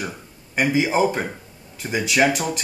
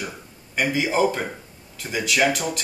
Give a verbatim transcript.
and be open to the gentle